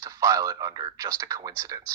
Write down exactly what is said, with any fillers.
to file it under just a coincidence.